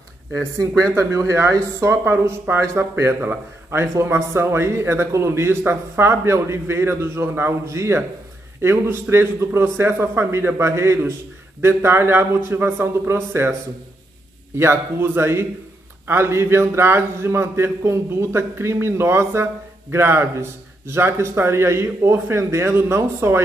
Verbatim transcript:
é, cinquenta mil reais só para os pais da Pétala. A informação aí é da colunista Fábia Oliveira, do jornal Dia. Em um dos trechos do processo, a família Barreiros detalha a motivação do processo e acusa aí a Lívia Andrade de manter conduta criminosa graves, já que estaria aí ofendendo não só a